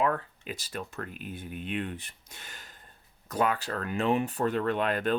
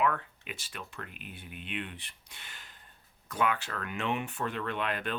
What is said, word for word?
are, it's still pretty easy to use. Glocks are known for their reliability.